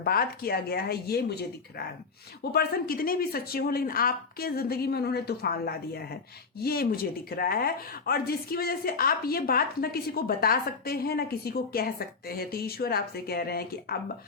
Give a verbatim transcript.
बात किया गया है ये मुझे दिख रहा है। वो पर्सन कितने भी सच्चे हो लेकिन आपके जिंदगी में उन्होंने तूफान ला दिया है, ये मुझे दिख रहा है, और जिसकी वजह से आप ये बात ना किसी को बता सकते हैं ना किसी को कह सकते हैं। तो ईश्वर आपसे कह रहे हैं कि अब